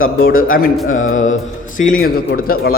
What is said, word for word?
cupboard I mean ceiling ഒക്കെ കൊടുത്ത് വളരെ